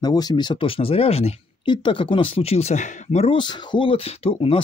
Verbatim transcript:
на восемьдесят точно заряженный. И так как у нас случился мороз, холод, то у нас